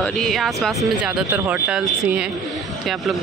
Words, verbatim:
और ये आसपास में ज़्यादातर होटल्स ही हैं, तो आप लोग